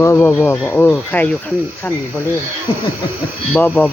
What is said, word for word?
บ่บ่บ่บ่เออใครอยู่ขั้นขั้นบ่เล่นบ่บ่